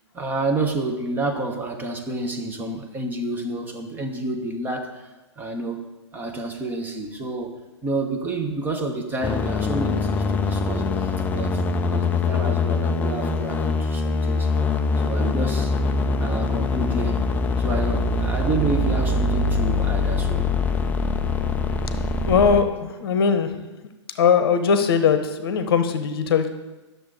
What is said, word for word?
Uh, and also the lack of uh, transparency in some N G Os. You know, some N G O they lack uh, you know uh, transparency. So no, because because of the time there are so many things to discuss. But uh, time has gone and we have to attend to some things. So I will just uh, conclude here. So I I don't know if you have something to add as well. Oh, I mean, uh, I'll just say that when it comes to digital